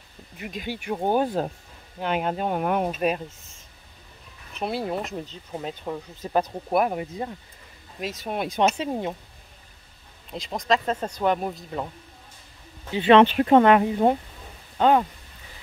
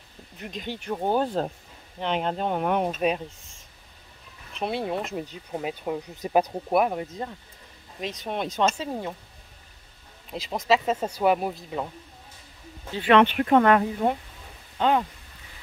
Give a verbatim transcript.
du gris, du rose. Et regardez, on en a un en vert ici. Ils sont mignons, je me dis, pour mettre, je sais pas trop quoi, à vrai dire. Mais ils sont, ils sont assez mignons. Et je pense pas que ça, ça soit amovible. Hein. J'ai vu un truc en arrivant. Ah,